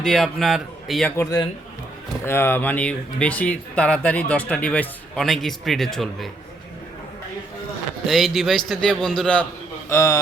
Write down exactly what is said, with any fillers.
যদি আপনার ইয়া করতেন মানে বেশি তাড়াতাড়ি দশটা ডিভাইস অনেক স্পিডে চলবে। তো এই ডিভাইসটা দিয়ে বন্ধুরা